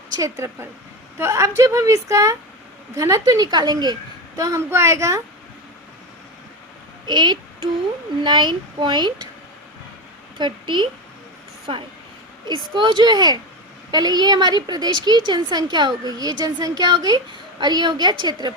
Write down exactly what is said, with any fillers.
क्षेत्रफल। तो अब जब हम इसका घनत्व निकालेंगे तो हमको आएगा eight to nine point thirty five. इसको जो है पहले ये हमारी प्रदेश की जनसंख्या हो गई, ये जनसंख्या हो गई और ये हो गया क्षेत्रफल।